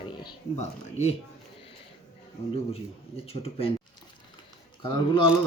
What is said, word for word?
বাবা রে, ছোট প্যান্ট কালারগুলো আলাদা।